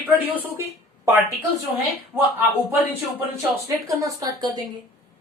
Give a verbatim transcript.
Produce होगी, particles जो हैं वो ऊपर नीचे ऊपर नीचे ऑसिलेट करना स्टार्ट कर देंगे।